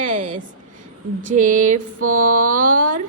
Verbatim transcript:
J for